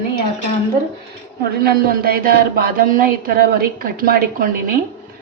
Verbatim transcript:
ಯಾಕಂದ್ರೆ ನೋಡಿ ನಂದು ಒಂದು ಐದಾರು ಬಾದಾಮನ್ನ ಈ ಥರ ವರಿಗೆ ಕಟ್ ಮಾಡಿಕೊಂಡಿನಿ.